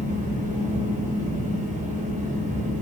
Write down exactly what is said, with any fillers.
(no speech)